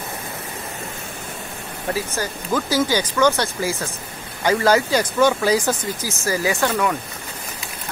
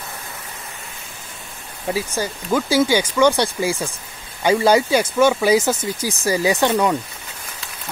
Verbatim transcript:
But it's a good thing to explore such places. I would like to explore places which is lesser known.